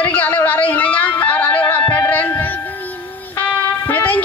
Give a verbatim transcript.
आले उड़ा रहे हैं ना यार आले उड़ा फेड रेन